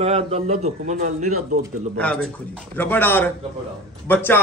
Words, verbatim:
ਅੱਲਾ ਦਾ ਹੁਕਮ ਨਾਲ ਨਿਰਾ ਦੁੱਧ ਤੇ ਲੱਭਾ ਆ ਵੇਖੋ ਜੀ ਰਬੜਦਾਰ ਬੱਚਾ